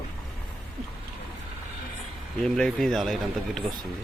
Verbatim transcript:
ఏం లైట్ ఇది, ఆ లైట్ అంత గిట్టుకొస్తుంది.